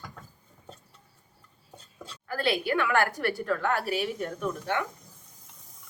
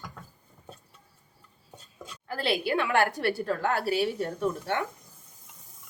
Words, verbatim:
അതിലേക്ക് നമ്മൾ അരച്ച് വെച്ചിട്ടുള്ള ആ ഗ്രേവി ചേർത്ത് കൊടുക്കാം.